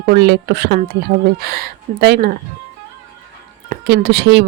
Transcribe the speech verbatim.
করলে একটু শান্তি হবে, তাই না? কিন্তু সেই